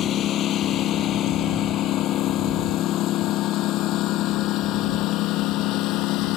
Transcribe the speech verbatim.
(no speech)